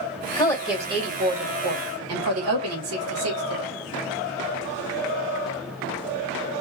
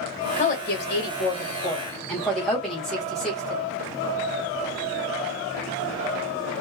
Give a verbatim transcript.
Culloch gives eighty-four to the four, and for the opening, sixty-six to them.